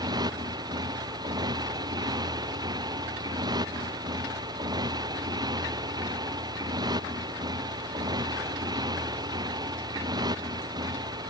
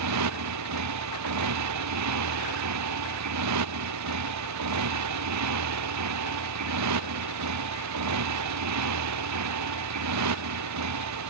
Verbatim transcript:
(no speech)